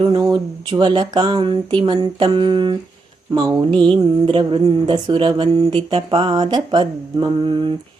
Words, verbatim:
రుణోజ్వలకాంతిమంతం మౌనీంద్రవృందసురవందితపాదపద్మం